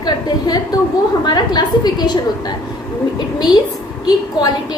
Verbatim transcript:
करते हैं तो वो हमारा क्लासिफिकेशन होता है। इट मीन्स कि क्वालिटी